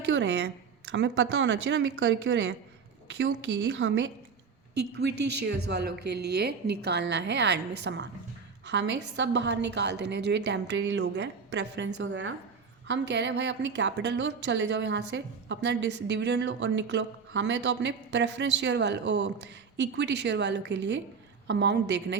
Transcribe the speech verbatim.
क्यों रहे हैं, हमें पता होना चाहिए ना हम कर क्यों रहे हैं, क्योंकि हमें इक्विटी शेयर्स वालों के लिए निकालना है एंड में सामान। हमें सब बाहर निकाल देने जो ये टेम्परेरी लोग हैं, प्रेफरेंस वगैरह। हम कह रहे हैं भाई अपनी कैपिटल लो, चले जाओ यहाँ से, अपना डिविडेंड लो और निकलो। हमें तो अपने प्रेफरेंस शेयर वालों, इक्विटी शेयर वालों के लिए अमाउंट देखना है